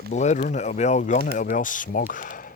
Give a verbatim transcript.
bladering, it'll be all gone, it'll be all smog.